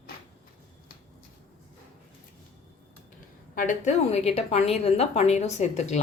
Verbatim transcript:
அடுத்து உங்ககிட்ட பன்னீர் இருந்தால் பன்னீரும் சேர்த்துக்கலாம்.